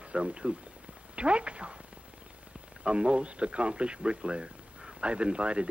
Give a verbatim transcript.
Some tooth. Drexel? A most accomplished bricklayer. I've invited